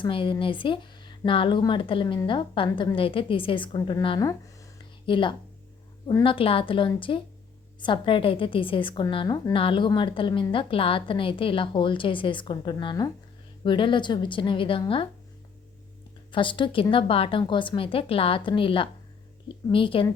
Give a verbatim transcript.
అనేసి నాలుగు మడతల మీద పంతొమ్మిది అయితే తీసేసుకుంటున్నాను. ఇలా ఉన్న క్లాత్లోంచి సపరేట్ అయితే తీసేసుకున్నాను. నాలుగు మడతల మీద క్లాత్ని అయితే ఇలా హోల్డ్ చేసేసుకుంటున్నాను. వీడియోలో చూపించిన విధంగా ఫస్ట్ కింద బాటం కోసం అయితే క్లాత్ని ఇలా మీకెంత